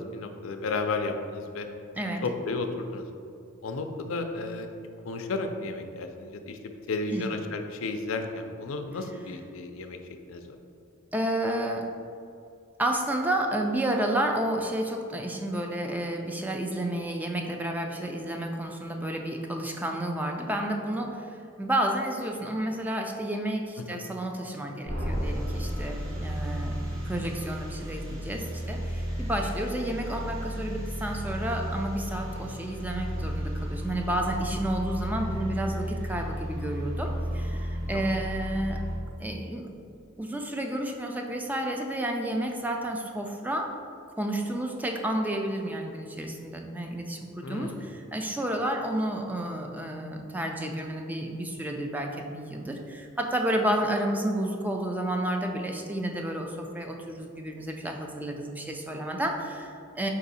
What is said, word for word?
Bir noktada beraber yaptınız ve Evet. sofraya oturdunuz. O noktada, eee, konuşarak mı yemek yersiniz ya da, işte, bir televizyon açar, bir şey izlerken bunu nasıl bir, eee, yemek şekliniz var? Eee, aslında, eee, bir aralar o şeye çok da eşim, böyle, eee, bir şeyler izlemeyi, yemekle beraber bir şeyler izleme konusunda, böyle, bir alışkanlığı vardı. Ben de bunu bazen izliyorsun ama mesela, işte, yemek, Hı işte, hı. salona taşıman gerekiyor diyelim ki, işte, eee, projeksiyonda bir şeyler izleyeceğiz, işte. Bir başlıyoruz, e, yemek on dakika sonra bittikten sonra ama bir saat o şeyi izlemek zorunda kalıyorsun. Hani, bazen işin olduğu zaman bunu biraz vakit kaybı gibi görüyordum. Tamam. Eee, eee, uzun süre görüşmüyorsak vs. ise de, yani, yemek zaten sofra konuştuğumuz tek an diyebilirim, yani, gün içerisinde, hani, iletişim kurduğumuz. Hımm. Hani, şu aralar onu, ııı, eee, tercih ediyorum. Hani, bir bir süredir belki bir yıldır. Hatta, böyle, bazen aramızın bozuk olduğu zamanlarda bile, işte, yine de, böyle, o sofraya otururuz, birbirimize bir şeyler hazırlarız bir şey söylemeden. Eee